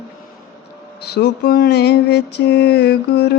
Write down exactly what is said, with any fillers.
ਸੁਪਨੇ ਵਿੱਚ ਗੁਰੂ